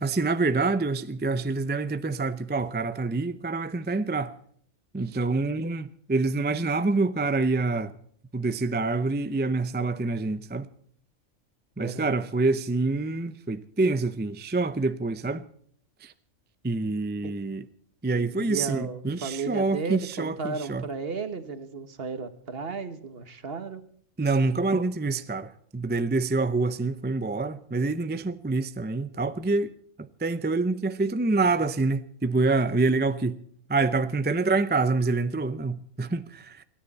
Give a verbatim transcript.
Assim, na verdade, eu acho, eu acho que eles devem ter pensado, tipo, ah, o cara tá ali, o cara vai tentar entrar. Então, eles não imaginavam que o cara ia, tipo, descer da árvore e ameaçar bater na gente, sabe? Mas, cara, foi assim, foi tenso, eu fiquei em choque depois, sabe? E, e aí foi E isso, assim, a em família choque, em dele choque, em contaram choque. pra eles, eles não saíram atrás, não acharam. Não, nunca mais a gente viu esse cara. Tipo, daí ele desceu a rua assim, foi embora. Mas aí ninguém chamou a polícia também e tal, porque até então ele não tinha feito nada assim, né? Tipo, ia, ia legal o quê? Ah, ele tava tentando entrar em casa, mas ele entrou? Não.